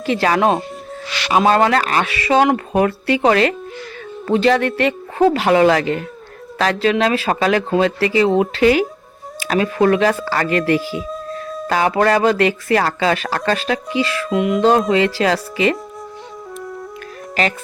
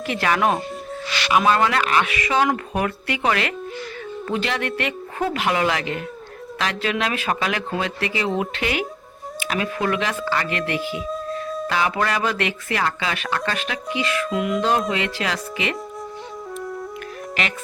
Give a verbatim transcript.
কি জানো, আমার মানে আসন ভর্তি করে পূজা দিতে খুব ভালো লাগে। তার জন্য আমি সকালে ঘুমের থেকে উঠেই আমি ফুল গাছ আগে দেখি, তারপরে আবার দেখছি আকাশ। আকাশটা কি সুন্দর হয়েছে আজকে। এক